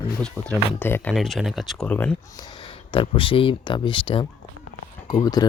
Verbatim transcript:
ভোজপত্রের মধ্যে একা নির্জনে কাজ করবেন। তারপর সেই তাবিজটা কবুতরের